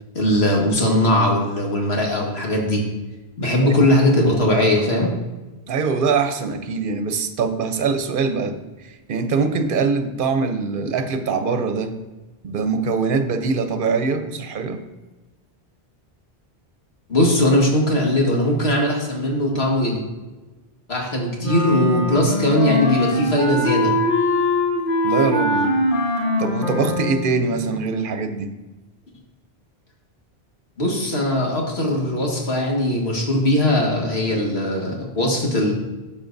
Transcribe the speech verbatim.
المصنعة وال- والمرقة والحاجات دي. بحب كل حاجة تبقى طبيعية، فاهم؟ ايوه، وده احسن اكيد يعني. بس طب هسألك سؤال بقى، يعني انت ممكن تقلد طعم ال- الاكل بتاع بره ده بمكونات بديلة طبيعية وصحية؟ بص، أنا مش ممكن أقلده، أنا ممكن أعمل أحسن منه وطعمه يبقى أحلى بكتير، وبلس كمان يعني بيبقى فيه فايدة زيادة. لا يا راجل. طب وطبخت ايه تاني مثلا غير الحاجات دي؟ بص، أنا أكتر وصفة يعني مشهور بيها هي ال- وصفة